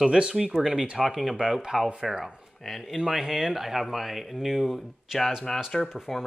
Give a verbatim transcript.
So this week we're going to be talking about Powell Pharaoh, and in my hand I have my new Jazzmaster Performer